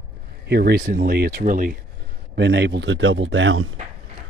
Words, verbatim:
here recently it's really been able to double down